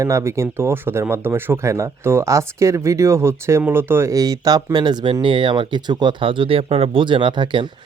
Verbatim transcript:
নাভি কিন্তু ওষুধের মাধ্যমে শুকায় না। তো আজকের ভিডিও হচ্ছে মূলত এই তাপ ম্যানেজমেন্ট নিয়ে আমার কিছু কথা, যদি আপনারা বুঝে না থাকেন